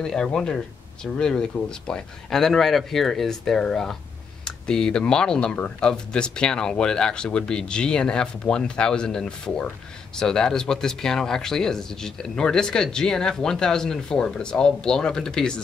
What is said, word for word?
I wonder, it's a really, really cool display. And then right up here is their uh, the the model number of this piano, what it actually would be, G N F one thousand four. So that is what this piano actually is. It's a Nordiska G N F one thousand four, but it's all blown up into pieces.